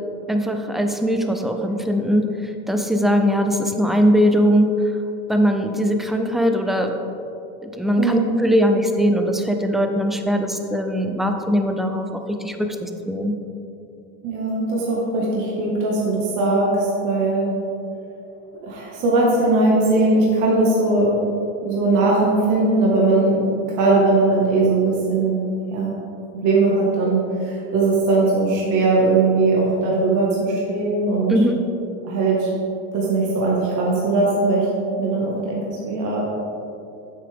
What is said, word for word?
einfach als Mythos auch empfinden, dass sie sagen: „Ja, das ist nur Einbildung“, weil man diese Krankheit oder man kann Mhm. Gefühle ja nicht sehen und es fällt den Leuten dann schwer, das, ähm, wahrzunehmen und darauf auch richtig Rücksicht zu nehmen. Ja, das ist auch richtig lieb, dass du das sagst, weil so rational gesehen, ich kann das so so nachempfinden, aber man grade wenn man halt eh so 'n bisschen, ja, Probleme hat, dann ist es dann so schwer, irgendwie auch da drüber zu stehen und Mhm. halt das nicht so an sich ranzulassen, weil ich mir dann auch denke so: „Ja“